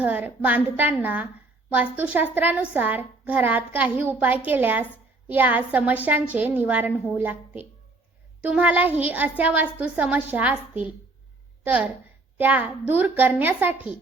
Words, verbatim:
घर बांधताना वास्तुशास्त्रानुसार घरात काही उपाय केल्यास या समस्यांचे निवारण होऊ लागते. तुम्हालाही अशा वास्तू समस्या असतील तर त्या दूर करण्यासाठी